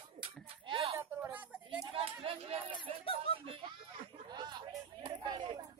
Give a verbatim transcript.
ఏం చేస్తారు వాడు